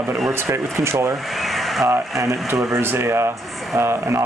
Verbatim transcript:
But it works great with controller, uh, and it delivers a uh, uh, an